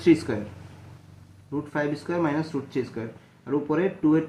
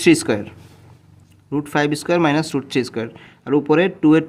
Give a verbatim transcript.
three square root five square minus root three square আর উপরে two এর